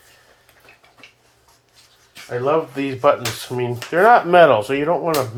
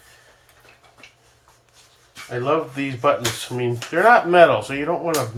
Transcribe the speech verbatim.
I love these buttons. I mean, they're not metal, so you don't want to